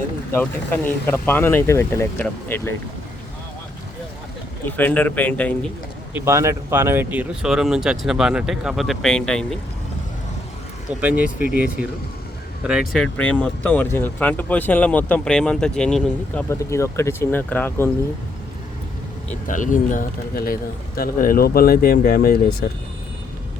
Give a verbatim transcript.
Doubt. కానీ ఇక్కడ పానన్ అయితే పెట్టలే ఎక్కడ హెడ్ లైట్. ఈ ఫెండర్ పెయింట్ అయింది. ఈ బానెట్ పాన పెట్టిర్రు, షోరూమ్ నుంచి వచ్చిన బానెటే, కాకపోతే పెయింట్ అయింది. ఓపెన్ చేసి ఫిట్ చేసిర్రు. రైట్ సైడ్ ఫ్రేమ్ మొత్తం ఒరిజినల్. ఫ్రంట్ పొజిషన్లో మొత్తం ఫ్రేమ్ అంతా జెన్యూన్ ఉంది. కాకపోతే ఇది ఒక్కటి చిన్న క్రాక్ ఉంది. ఇది తలిగిందా తలగలేదా? తలగలేదు. లోపల అయితే ఏం డ్యామేజ్ లేదు సార్.